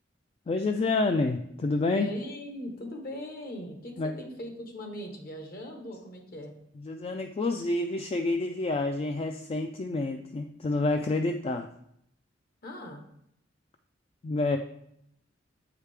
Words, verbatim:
Oi, Josiane, tudo E bem? aí, tudo bem? O que que você tem Como feito ultimamente? Viajando ou como é que é? Josiane, inclusive, cheguei de viagem recentemente. Tu não vai acreditar. Ah, É,